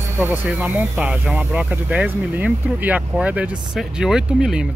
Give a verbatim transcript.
para vocês na montagem. É uma broca de dez milímetros e a corda é de oito milímetros.